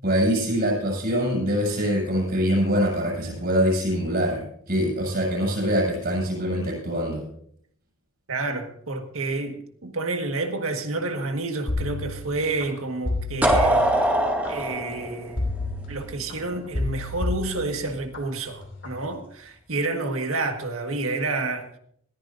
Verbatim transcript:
Pues ahí sí la actuación debe ser como que bien buena para que se pueda disimular, que, o sea, que no se vea que están simplemente actuando. Claro, porque ponele en la época del Señor de los Anillos, creo que fue como que eh, los que hicieron el mejor uso de ese recurso, ¿no? Y era novedad todavía, era